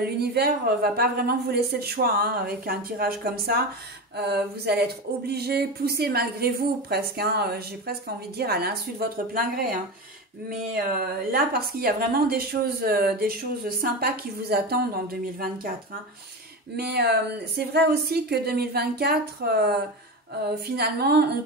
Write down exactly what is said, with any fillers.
L'univers ne va pas vraiment vous laisser le choix hein, avec un tirage comme ça. Euh, vous allez être obligé, poussé malgré vous presque. Hein, j'ai presque envie de dire à l'insu de votre plein gré. Hein. Mais euh, là, parce qu'il y a vraiment des choses, euh, des choses sympas qui vous attendent en deux mille vingt-quatre. Hein. Mais euh, c'est vrai aussi que deux mille vingt-quatre, euh, euh, finalement, on